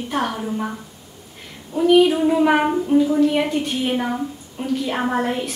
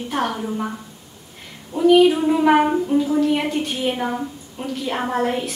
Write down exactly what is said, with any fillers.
नेताहरूमा। उनी रुनुमा उनको नियति थिएन। उनकी आमालाई